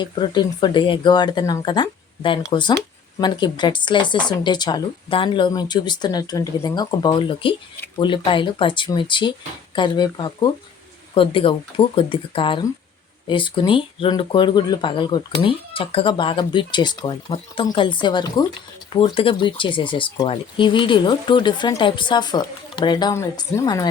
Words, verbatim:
Egg protein food egg వాడుతున్నాం కదా, దానికోసం మనకి బ్రెడ్ స్లైసెస్ ఉంటే చాలు. దానిలో మేము చూపిస్తున్నటువంటి విధంగా ఒక బౌల్లోకి ఉల్లిపాయలు, పచ్చిమిర్చి, కరివేపాకు, కొద్దిగా ఉప్పు, కొద్దిగా కారం వేసుకుని రెండు కోడిగుడ్లు పగలగొట్టుకుని చక్కగా బాగా బీట్ చేసుకోవాలి. మొత్తం కలిసే వరకు పూర్తిగా బీట్ చేసేసేసుకోవాలి. ఈ వీడియోలో two different types of bread ఆమ్లెట్స్ని మనం